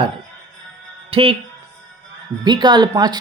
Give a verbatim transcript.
ঠিক বিকাল পাঁচটা